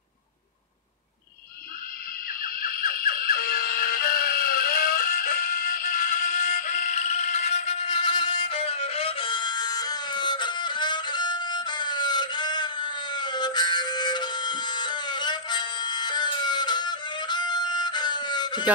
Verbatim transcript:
(no speech)